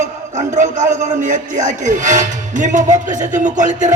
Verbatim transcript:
control ಕಾಳುಗಳನ್ನು ಎತ್ತಿ ಹಾಕಿ ನಿಮ್ಮ ಬೊಕ್ಕಸ ತುಂಬಿಕೊಳ್ಳುತ್ತಿರ